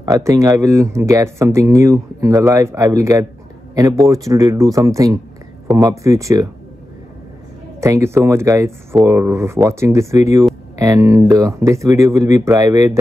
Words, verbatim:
I think I will get something new in the life. I will get an opportunity to do something for my future. Thank you so much guys for watching this video, and uh, this video will be private.